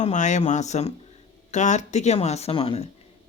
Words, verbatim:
മായ മാസം കാർത്തിക മാസമാണ്.